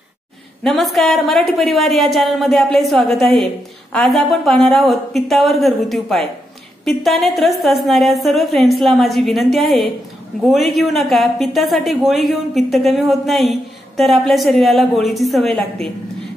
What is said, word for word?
नमस्कार, मराठी परिवार या चॅनलमध्ये आपले स्वागत आहे। आज आपण पाहणार आहोत पित्तावर घरगुती उपाय। पित्ताने त्रस्त असणाऱ्या सर्व फ्रेंड्सला माझी विनंती आहे, गोळी घेऊ नका। पित्तासाठी गोळी घेऊन पित्त कमी होत नाही, तर आपल्या शरीराला गोळीची सवय लागते।